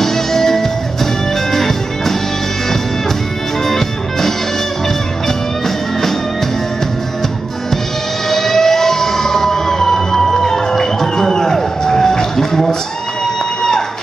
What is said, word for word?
Dziękuję moc.